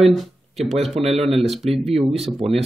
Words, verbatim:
que puedes ponerlo en el split view y se pone